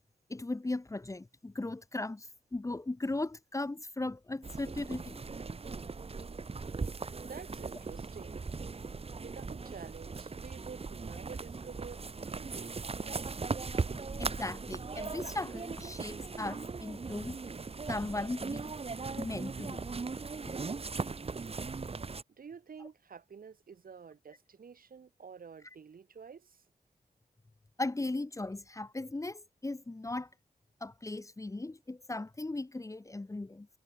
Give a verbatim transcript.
It would be a project. Growth comes go, growth comes from uncertainty. That's interesting. Without challenge, we would never discover peace. Exactly. Every struggle shapes us into someone we meant to be. Do you think happiness is a destination or a daily choice? A daily choice. Happiness is not a place we reach, it's something we create every day.